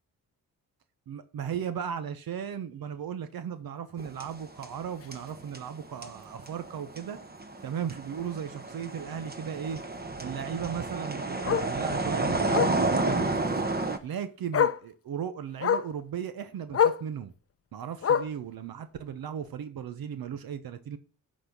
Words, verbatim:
م- ما هي بقى علشان ما انا بقول لك احنا بنعرفه نلعبه كعرب ونعرفه نلعبه كأفارقة وكده. تمام، شو بيقولوا زي شخصية الاهلي كده ايه، اللعيبة مثلا بتبقى لا شوية مثلا. لكن أورو... اللعيبة الأوروبية احنا بنخاف منهم، ما اعرفش ليه. ولما حتى بنلعبوا فريق برازيلي ملوش اي تلاتين